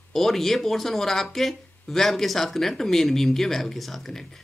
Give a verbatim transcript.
और ये पोर्शन हो रहा है आपके वेब के साथ कनेक्ट, मेन बीम के वेब के साथ कनेक्ट।